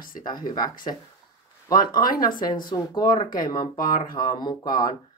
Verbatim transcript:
sitä hyväksi, vaan aina sen sun korkeimman parhaan mukaan